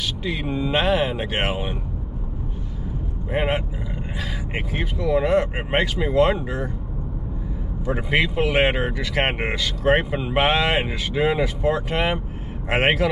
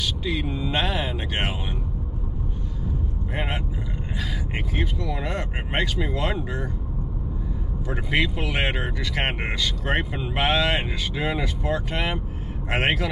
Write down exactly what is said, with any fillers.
sixty-nine a gallon. Man, I, it keeps going up. It makes me wonder, for the people that are just kind of scraping by and just doing this part-time, are they going to